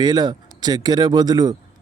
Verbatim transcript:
వేళ చక్కెర బదులు